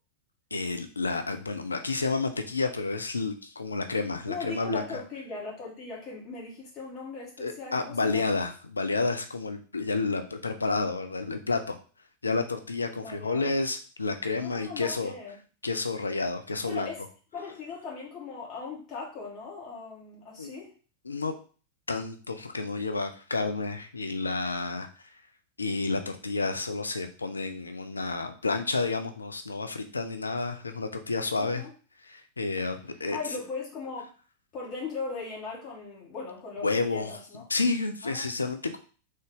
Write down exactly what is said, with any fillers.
El la bueno, aquí se llama mantequilla, pero es l como la crema, la No, crema digo la blanca. tortilla la tortilla, que me dijiste un nombre Eh, especial, ah, ¿cómo se llama? baleada. Baleada es como el ya la preparado, ¿verdad? El el plato. Ya la tortilla con Baleada. frijoles, la crema y Ah, más queso bien. queso rallado, queso Bueno, blanco. es parecido también como a un taco, ¿no? Am, Mm, ¿así? no tanto, porque no lleva carne y la y la tortilla solo se pone en una plancha, digamos, no s no va frita ni nada, es una tortilla suave, Ajá. eh, ah, Ah, y lo es puedes como por dentro rellenar con, bueno, con lo que Huevo. quieras, ¿no? Sí, Ah.